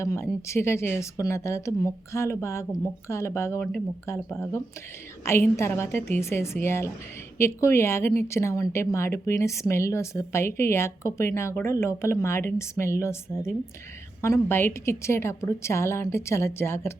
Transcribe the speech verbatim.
మంచిగా చేసుకున్న తర్వాత ముక్కాలు భాగం ముక్కాల భాగం అంటే ముక్కాల భాగం అయిన తర్వాత తీసేసేయాలి. ఎక్కువ యాగనిచ్చినామంటే మాడిపోయిన స్మెల్ వస్తుంది. పైకి యాగకపోయినా కూడా లోపల మాడిన స్మెల్ వస్తుంది. మనం బయటికి ఇచ్చేటప్పుడు చాలా అంటే చాలా జాగ్రత్త